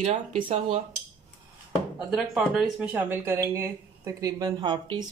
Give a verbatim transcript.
जीरा पिसा हुआ, अदरक पाउडर इसमें शामिल करेंगे तकरीबन हाफ टी